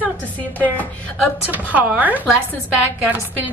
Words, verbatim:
Out to see if they're up to par. Last is back, got a spinach